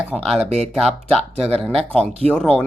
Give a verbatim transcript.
ของอาราเบสครับจะเจอกับทางด้านของคิโร